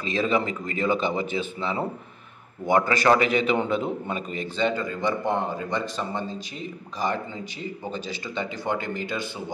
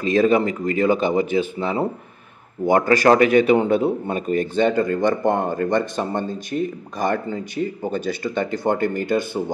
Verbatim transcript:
క్లియర్గా మీకు వీడియోలో కవర్ చేస్తున్నాను. వాటర్ షార్టేజ్ అయితే ఉండదు. మనకు ఎగ్జాక్ట్ రివర్ పా రివర్కి సంబంధించి ఘాట్ నుంచి ఒక జస్ట్ థర్టీ ఫార్టీ మీటర్స్